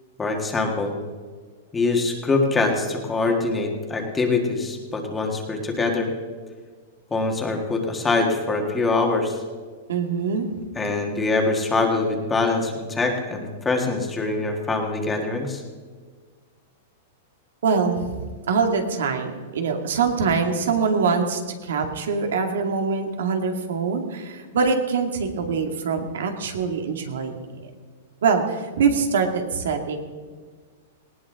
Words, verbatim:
For example, we use group chats to coordinate activities, but once we're together, phones are put aside for a few hours. Mm-hmm. And do you ever struggle with balancing tech and presence during your family gatherings? Well, all the time. You know, sometimes someone wants to capture every moment on their phone, but it can take away from actually enjoying it. Well, we've started setting